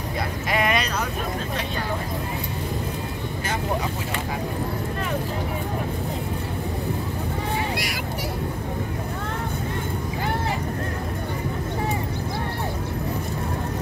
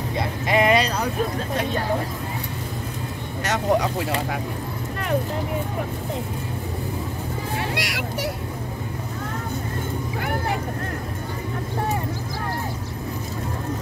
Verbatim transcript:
Ja, eh, nou, dat is ja. Ja, aku aku jangan pakai. Tahu, tapi aku pakai.